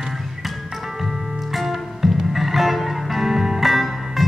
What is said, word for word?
(no speech)